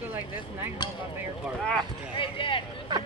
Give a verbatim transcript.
Go like this and I can hold my bigger. Ah. Hey, Dad.